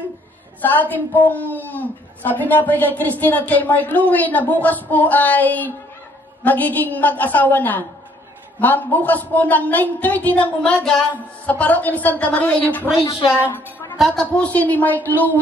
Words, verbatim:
Sa ating pong sabi nga po kay Christine at kay Mark Louie na bukas po ay magiging mag-asawa na. Bukas po ng nine thirty ng umaga sa parokya ni Santa Maria Euphrasia, tatapusin ni Mark Louie